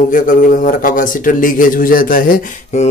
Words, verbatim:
हो गया, कभी कभी हमारा कैपेसिटर लीकेज हो जाता है।